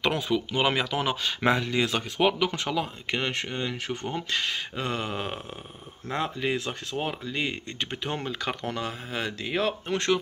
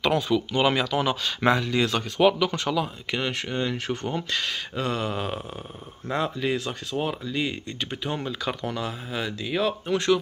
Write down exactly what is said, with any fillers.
ترونسفو نو راهم يعطونا مع لي زاكسيسوار. دوك ان شاء الله نشوفوهم آه مع لي زاكسيسوار اللي جبتهم من الكرتونه هذه ونشوف